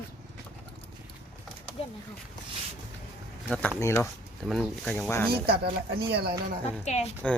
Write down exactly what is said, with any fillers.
เย็นนะคะเราตัดนี่เนาะแต่มันก็ยังว่าอันนี้ตัดอะไรอันนี้อะไรนั่นนะตัดแก